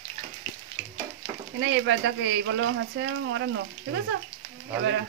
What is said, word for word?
না এবার দেখো এই বলো আছে মরানো ঠিক আছে এবার